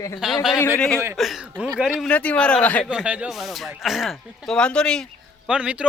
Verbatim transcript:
હું ગરીબ નથી મારો ભાઈ. તો વાંધો નહીં, પણ મિત્રો